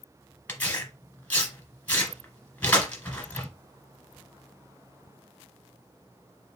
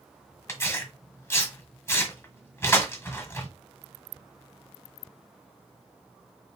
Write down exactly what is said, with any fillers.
(no speech)